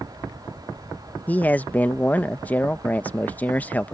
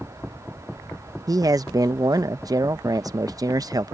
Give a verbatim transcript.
He has been one of General Grant's most generous helpers.